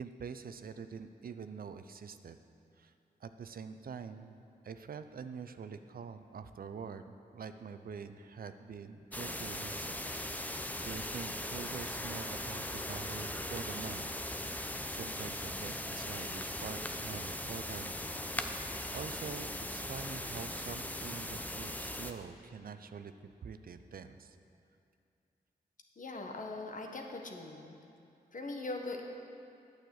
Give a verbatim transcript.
in places I didn't even know existed. At the same time, I felt unusually calm afterward, like my brain had been gently reset. Do you think others know about the hour or the night? Simply to get inside the part of the photo. Also, it's funny how something that is slow can actually be pretty intense. Yeah, uh, I get what you mean. For me, yoga